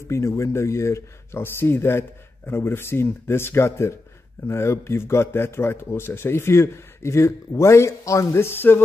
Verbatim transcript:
been a window here, so I'll see that, and I would have seen this gutter, and I hope you've got that right also. So if you if you weigh on this civil